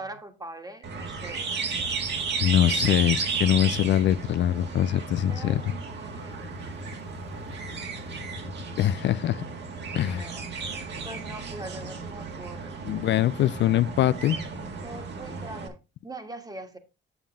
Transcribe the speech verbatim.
Ahora culpable. No sé, es que no me sé la letra, la verdad, para serte sincero. Bueno, pues fue un empate. No, ya sé, ya sé.